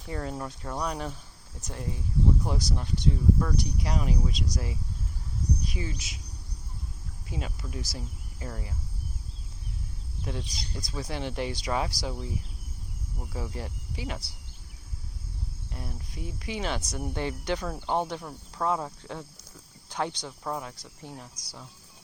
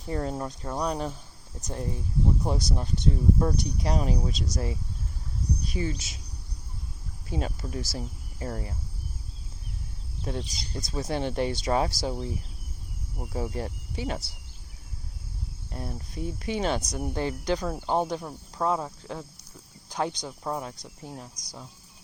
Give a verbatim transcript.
here in North Carolina. It's a, we're close enough to Bertie County, which is a huge peanut producing area, that it's it's within a day's drive, so we will go get peanuts and feed peanuts, and they've different all different product uh, types of products of peanuts. So